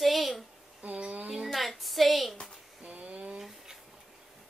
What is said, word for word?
sing. Mm. He's not sing. Mm.